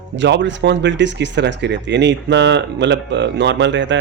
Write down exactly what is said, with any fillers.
Job responsibilities किस तरह की रहती है? यानी इतना मतलब नॉर्मल रहता है